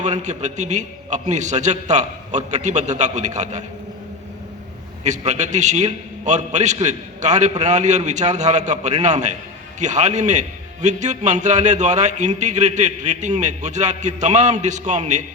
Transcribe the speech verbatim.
पर्यावरण के प्रति भी अपनी सजगता और कटिबद्धता को दिखाता है। इस प्रगतिशील और परिष्कृत कार्य प्रणाली और विचारधारा का परिणाम है कि हाल ही में विद्युत मंत्रालय द्वारा इंटीग्रेटेड रेटिंग में गुजरात की तमाम डिस्कॉम ने